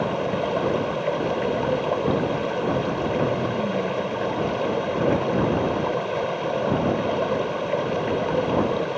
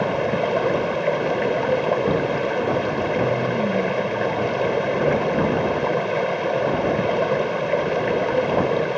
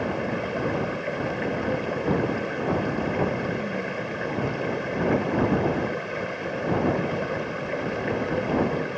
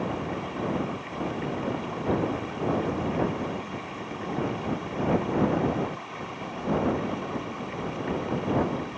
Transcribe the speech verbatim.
(no speech)